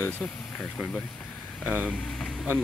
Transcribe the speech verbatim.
There's cars going by. Um,